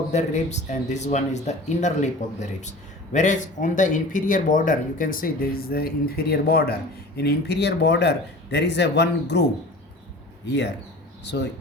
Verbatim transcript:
of the ribs, and this one is the inner lip of the ribs. Whereas on the inferior border, you can see this is the inferior border. In inferior border, there is a one groove here. So